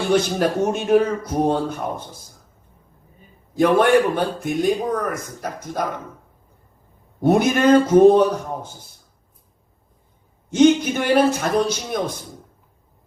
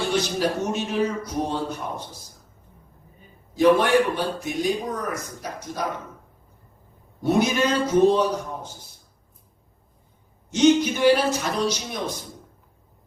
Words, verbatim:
이것입니다. 우리를 구원하옵소서. 영어에 보면 deliverers 딱 두 단어입니다. 우리를 구원하옵소서. 이 기도에는 자존심이 없습니다.